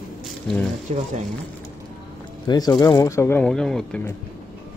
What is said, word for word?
हम्म अच्छे खासे आएंगे ना। तो नहीं सौ ग्राम हो सौ ग्राम हो गया होंगे उतने में।